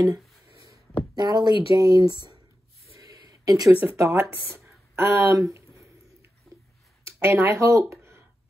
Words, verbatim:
Natalie Jane's Intrusive Thoughts. Um, and I hope